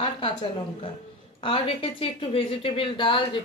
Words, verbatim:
আর কাঁচা লঙ্কা, আর রেখেছি একটু ভেজিটেবল ডাল।